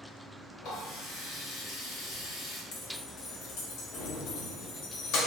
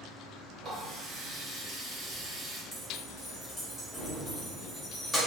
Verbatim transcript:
(no speech)